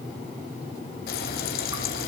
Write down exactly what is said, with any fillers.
(no speech)